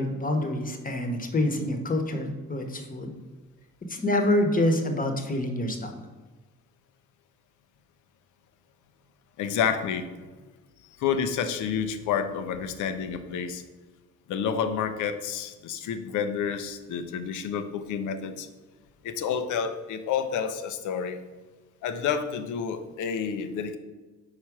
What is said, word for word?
boundaries and experiencing a culture through its food. It's never just about filling your stomach. Exactly. Food is such a huge part of understanding a place. The local markets, the street vendors, the traditional cooking methods. It's all tell it all tells a story. I'd love to do a dedicated